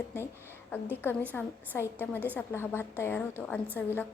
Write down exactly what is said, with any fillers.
नाही. अगदी कमी साम साहित्यामध्येच आपला हा भात तयार होतो आणि चवीला